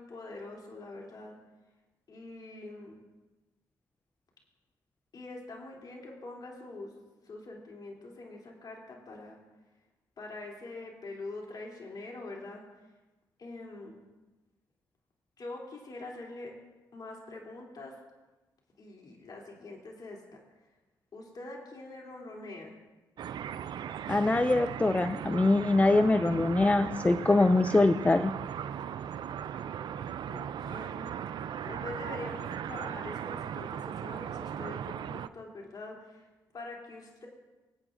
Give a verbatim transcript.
poderoso, la verdad. Y, y está muy bien que ponga sus, sus sentimientos en esa carta para, para ese peludo traicionero, ¿verdad? Eh, yo quisiera hacerle más preguntas y la siguiente es esta. ¿Usted a quién le ronronea? A nadie, doctora. A mí nadie me ronronea. Soy como muy solitaria. Para que usted